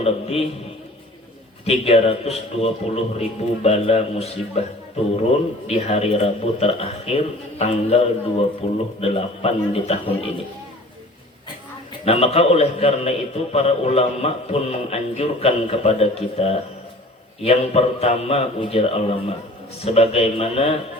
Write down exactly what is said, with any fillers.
lebih tiga ratus dua puluh ribu bala musibah turun di hari Rabu terakhir tanggal dua puluh delapan di tahun ini. Nah, maka oleh karena itu para ulama pun menganjurkan kepada kita, yang pertama ujar ulama, sebagaimana